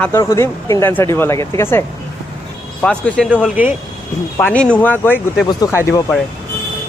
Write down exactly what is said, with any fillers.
হাতৰ খুদি তিনিটা আনসাৰ দিব লাগে ঠিক আছে ফাৰ্ষ্ট কুৱেশ্যনটো হ'ল কি পানী নোহোৱাকৈ গোটেই বস্তু খাই দিব পাৰে